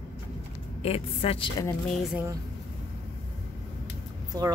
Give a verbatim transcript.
It's such an amazing